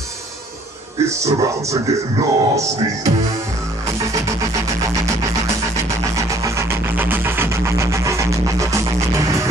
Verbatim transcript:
It's about to get nasty.